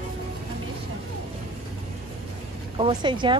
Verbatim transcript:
¿Cómo se llama?